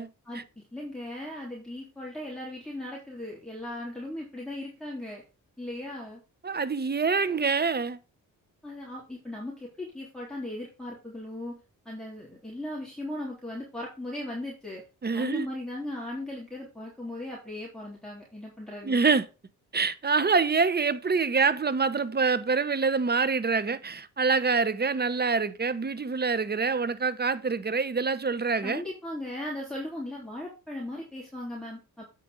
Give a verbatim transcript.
அது இல்லங்க. அது டீஃபால்ட்டா எல்லார் வீட்லயும் நடக்குது. எல்லா ஆண்களும் இப்படிதான் இருக்காங்க. இல்லையா? அது ஏங்க? அது அ இப்ப நமக்கு எப்படி டிஃபால்ட்டா அந்த எதிர்பார்ப்புகளும், அந்த எல்லா விஷயமும் நமக்கு வந்து பொறக்கும்போதே வந்துச்சு. அந்த மாரி தாங்க ஆண்களுக்கு அது பொறக்கும்போதே அப்படியே பொறந்துட்டாங்க. என்ன பண்றது? ஆனா ஏங்க எப்படி கேப்ல மாத்திரம் ப பிறவிலேருந்து மாறிடுறாங்க. அழகா இருக்க, நல்லா இருக்க, பியூட்டிஃபுல்லா இருக்கிற, உனக்காக காத்திருக்கிறேன் இதெல்லாம் சொல்றாங்க. கண்டிப்பாங்க. அத சொல்லுவாங்கல்ல, வாழைப்பழம் மாரி பேசுவாங்க மேம். அப்